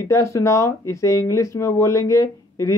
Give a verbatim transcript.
कविता सुनाओ, इसे इंग्लिश में बोलेंगे